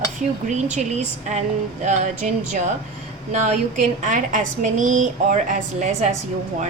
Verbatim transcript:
a few green chilies and uh, ginger. Now you can add as many or as less as you want.